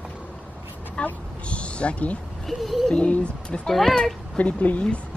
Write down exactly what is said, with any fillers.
Ouch. Jackie, please, Mister Pretty Please.